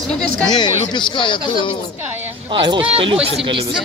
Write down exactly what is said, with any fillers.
Лепестка? Не, Лепестка. Я... А, господи, Любченко любит.